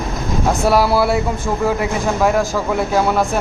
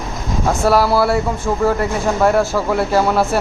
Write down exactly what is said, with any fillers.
আসসালামু আলাইকুম সুপ্রিয় টেকনিশিয়ান ভাইরা, সকলে কেমন আছেন?